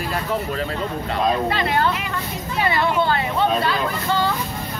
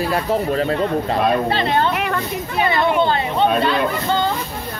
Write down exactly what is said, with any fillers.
人家講無，你咪嗰冇教。但係我誒，我先知啊，我嚟，我唔使科。